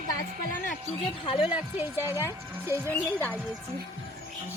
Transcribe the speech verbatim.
গাছপালা না কি যে ভালো লাগছে এই জায়গায়, সেই জন্যই দাঁড়িয়েছি।